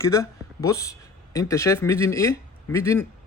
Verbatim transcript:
كده. بص انت شايف ميدين ايه؟ ميدين